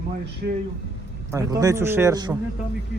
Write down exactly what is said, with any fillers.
Має шию. Має грудницю ширшу. Вони там якісь